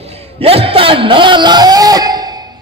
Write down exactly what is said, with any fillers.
यस्ता नालायक